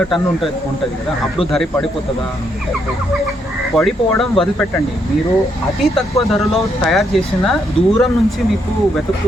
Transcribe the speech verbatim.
Ton ఉంటుంది ఉంటుంది కదా, అప్పుడు ధర పడిపోతుందా? పడిపోవడం వదిలిపెట్టండి. మీరు అతి తక్కువ ధరలో తయారు చేసిన దూరం నుంచి మీకు వెతుకు